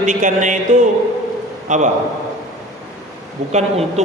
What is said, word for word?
Kritikannya itu apa? Bukan untuk